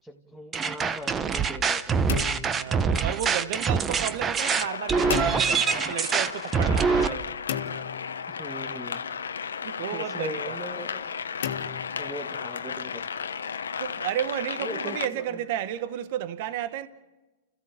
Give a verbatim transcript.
और वो गर्दन का उसको प्रॉब्लम होता है, मार मार के लड़के उसको पकड़ते हैं। वो बहुत बढ़िया है। अरे वो अनिल कपूर को भी ऐसे कर देता है। अनिल कपूर उसको धमकाने आता है